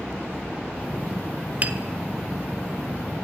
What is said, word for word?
(no speech)